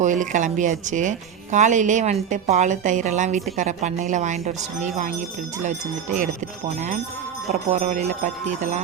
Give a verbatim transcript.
கோயிலுக்கு கிளம்பியாச்சு. காலையிலே வந்துட்டு பால் தயிரெல்லாம் வீட்டுக்கார பண்ணையில் வாங்கிட்டு வர சொல்லி வாங்கி ஃப்ரிட்ஜில் வச்சுருந்துட்டு எடுத்துகிட்டு போனேன். அப்புறம் போகிற வழியில் பற்றி இதெல்லாம்